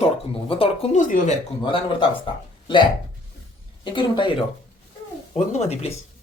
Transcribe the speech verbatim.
തുറക്കുന്നു, ഇവ തുറക്കുന്നു, ഇവ വരക്കുന്നു. അതാണ് ഇവിടുത്തെ അവസ്ഥ അല്ലേ? എനിക്കൊരു മിഠായി തരുമോ? ഒന്ന് മതി പ്ലീസ്.